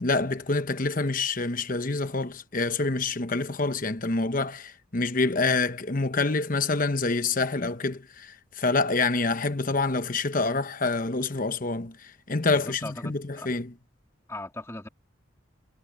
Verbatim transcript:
لا، بتكون التكلفة مش مش لذيذة خالص، آه سوري، مش مكلفة خالص. يعني انت الموضوع مش بيبقى ك- مكلف مثلا زي الساحل او كده. فلا يعني احب طبعا لو في الشتاء اروح آه، الاقصر واسوان. انت لو في بالظبط. الشتاء اعتقد تحب تروح فين؟ اعتقد